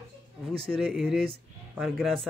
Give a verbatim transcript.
vous serez heureuse par grâce